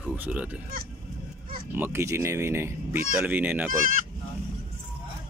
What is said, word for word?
खूबसूरत है। मक्की चीने भी ने, बीतल भी ने इन्हां कोल।